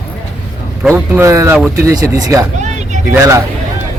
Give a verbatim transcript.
ప్రభుత్వం మీద ఒత్తిడి చేసే దిశగా ఈవేళ